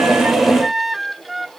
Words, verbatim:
(no speech)